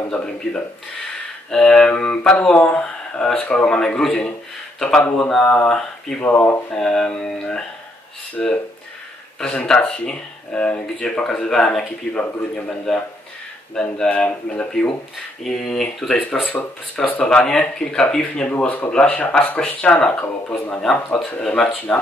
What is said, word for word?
dobrym piwem. Padło, skoro mamy grudzień, to padło na piwo z prezentacji, gdzie pokazywałem, jakie piwa w grudniu będę, będę, będę pił. I tutaj sprostowanie, kilka piw nie było z Podlasia, a z Kościana koło Poznania od Marcina.